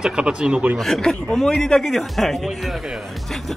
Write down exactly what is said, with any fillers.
じゃあ形に残りますね。思い出だけではない。思い出だけではない。ちゃんと